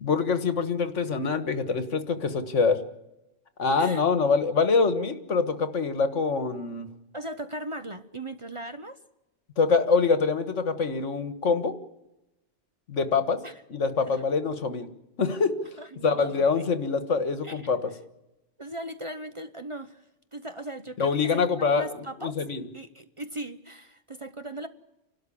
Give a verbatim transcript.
Burger cien por ciento artesanal, vegetales frescos, queso cheddar. Ah, no, no vale. Vale dos mil, pero toca pedirla con. O sea, toca armarla. ¿Y mientras la armas? Toca, obligatoriamente toca pedir un combo de papas y las papas valen ocho mil. O sea, valdría once mil las pa- eso con papas. O sea, literalmente, no. Te está- o sea, yo Te creo que te obligan están a cobrando las comprar once papas mil. y, y- y sí, te están cobrando la.